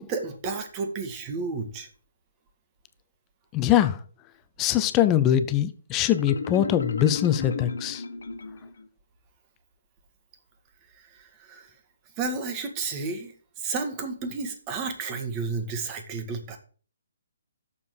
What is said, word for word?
The impact would be huge. Yeah, sustainability should be part of business ethics. Well, I should say, some companies are trying using recyclable